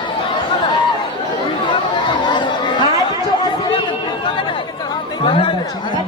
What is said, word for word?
Hai, terima kasih.